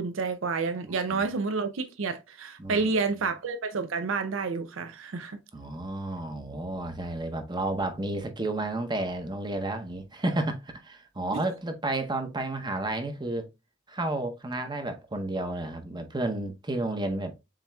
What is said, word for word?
อุ่นใจกว่า อย่าง อย่างน้อยสมมุติเราขี้เกียจอืม ไปเรียน ฝากเพื่อนไปส่งการบ้านได้อยู่ค่ะ อ๋อโอ้ใช่เลยแบบเราแบบมีสกิลมาตั้งแต่โรงเรียนแล้วอย่างนี้ อ๋อแล้วไปตอนไปมหาลัยนี่คือเข้าคณะได้แบบคนเดียวเลยเหรอครับแบบเพื่อนที่โรงเรียนแบบ